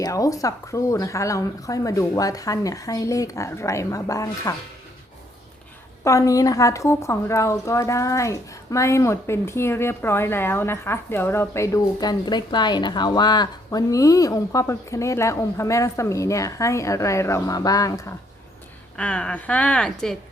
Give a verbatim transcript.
เดี๋ยวสักครู่นะคะเราค่อยมาดูว่าท่านเนี่ยให้เลขอะไรมาบ้างค่ะตอนนี้นะคะธูปของเราก็ได้ไหม้หมดเป็นที่เรียบร้อยแล้วนะคะเดี๋ยวเราไปดูกันใกล้ๆนะคะว่าวันนี้องค์พ่อพระพิฆเนศและองค์พระแม่ลักษมีเนี่ยให้อะไรเรามาบ้างค่ะอ่าห้าเจ็ด